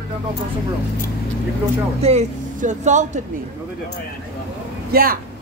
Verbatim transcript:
Down off somewhere else. You can go shower. They assaulted me. No, they didn't. Yeah.